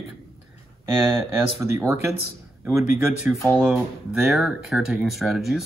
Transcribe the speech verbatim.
And as for the orchids, it would be good to follow their caretaking strategies.